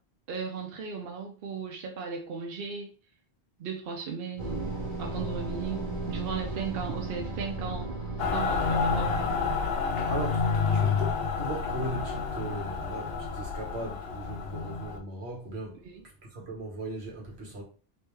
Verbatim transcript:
euh, rentrer au Maroc pour, je sais pas, les congés, deux, trois semaines avant de revenir. Durant les cinq ans, ou c'est cinq ans sans rentrer au Maroc. Alors, tu peux toujours trouver des petites, euh, voilà, des petites escapades où je peux revenir au Maroc ou bien Oui. tout simplement voyager un peu plus en